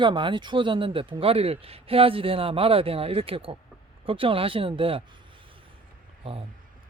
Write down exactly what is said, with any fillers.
가 많이 추워졌는데 분갈이를 해야지 되나 말아야 되나 이렇게 걱정을 하시는데 어,